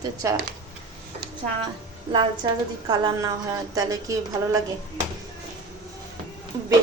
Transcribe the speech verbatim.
তো চা চা লাল চা যদি কালার না হয় তাহলে কি ভালো লাগে?